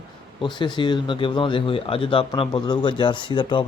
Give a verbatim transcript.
ਉਸੇ ਸੀਰੀਜ਼ ਨੂੰ ਅੱਗੇ ਵਧਾਉਂਦੇ ਹੋਏ ਅੱਜ ਦਾ ਆਪਣਾ ਬਦਲੂਗਾ ਜਰਸੀ ਦਾ ਟੌਪ